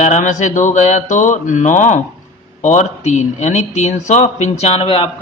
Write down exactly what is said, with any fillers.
ग्यारह में से दो गया तो नौ और तीन, यानी तीन सौ पंचानवे आपका